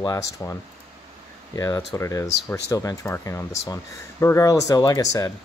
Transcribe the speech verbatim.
last one. Yeah, that's what it is. We're still benchmarking on this one. But regardless though, like I said,